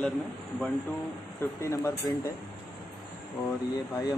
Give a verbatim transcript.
Colour में one two fifty number print है। और ये भाई